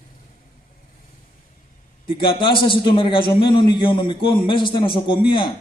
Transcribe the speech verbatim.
την κατάσταση των εργαζομένων υγειονομικών μέσα στα νοσοκομεία